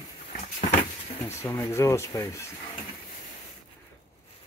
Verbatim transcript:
and some exhaust paste.